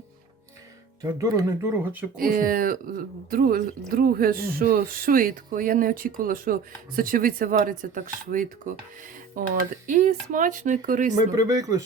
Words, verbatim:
Та дорого, не дорого, це коштує. Е, друг, друге, що швидко. Я не очікувала, що сочевиця вариться так швидко. От. І смачно, і корисно. Ми привикли